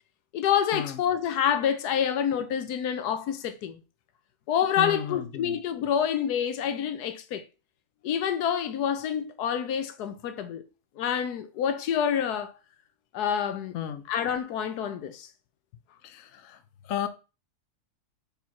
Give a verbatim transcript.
It also Hmm. exposed habits I ever noticed in an office setting. Overall, it Hmm. pushed me to grow in ways I didn't expect, even though it wasn't always comfortable. And what's your uh, um, Hmm. add on point on this?